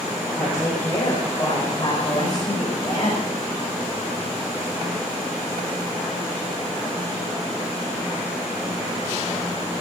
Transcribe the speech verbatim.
I take care of white flowers to do that.